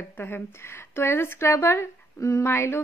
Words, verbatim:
करता है। तो एज ए स्क्रबर माइलो